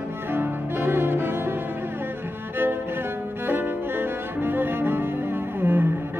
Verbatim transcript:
(no speech)